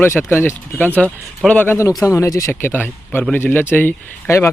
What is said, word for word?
शेतकऱ्यांच्या पिकांसह फळबागांचं नुकसान होण्याची शक्यता आहे. परभणी जिल्ह्याच्याही काही भाग